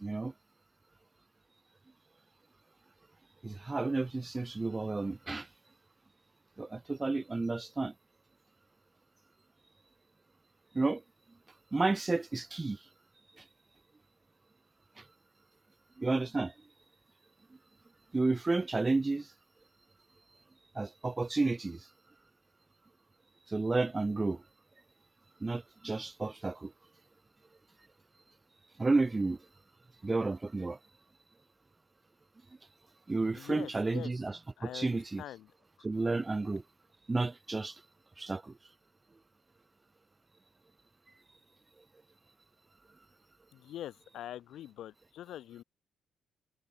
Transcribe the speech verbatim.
You know, it's hard when everything seems to be overwhelming. So I totally understand. You know, mindset is key. You understand? You reframe challenges as opportunities to learn and grow, not just obstacles. I don't know if you get what I'm talking about. You reframe Yes, challenges yes, as I opportunities understand. to learn and grow, not just obstacles. Yes, I agree, but just as you